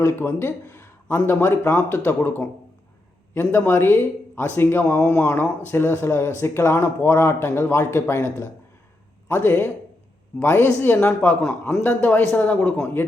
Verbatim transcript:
உங்களுக்கு வந்து அந்த மாதிரி பிராப்தத்தை கொடுக்கும். எந்த மாதிரி அசிங்கம், அவமானம், சில சில சிக்கலான போராட்டங்கள் வாழ்க்கை பயணத்தில், அது வயசு என்னன்னு பார்க்கணும். அந்தந்த வயசில் தான் கொடுக்கும்.